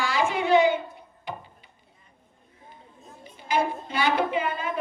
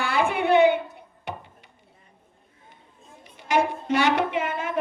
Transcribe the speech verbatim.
ఆశీర్వదించండి. నాకు చాలా